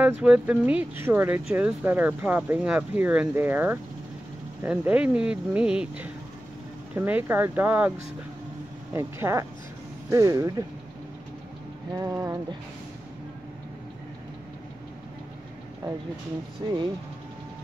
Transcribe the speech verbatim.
As with the meat shortages that are popping up here and there, and they need meat to make our dogs and cats food, and as you can see,